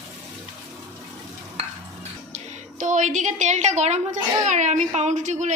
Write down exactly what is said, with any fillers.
তো ওইদিকে তেলটা গরম হতে থাক আর আমি পাউরুটিগুলো